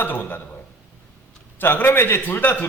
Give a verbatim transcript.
들어온다는 거예요. 자, 그러면 이제 둘 다